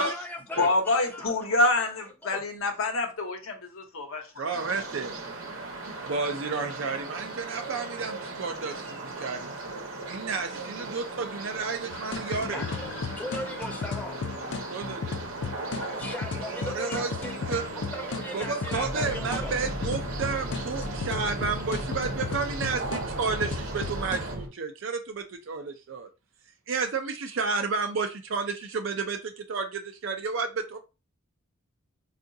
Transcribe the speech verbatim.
بابای پوریا ولی نفر رفته باشم بذار صحبت کنم. راحته بازی ران کردی، من که نفهمیدم چی کار داشتی میکردی. این نزدیز دو تا دونه رای داشت منو یاره تو دادی مصطفی تو دادی آره راستی که بابا کابر من بهت گفتم تو شهروند باشی باید بفهمی نزدیک چالشش به تو مشکوکه. چرا تو به تو چالش داد؟ این اصلا میشه شهروند باشی چالششو بده به تو که تارگتش کردی یا باید به تو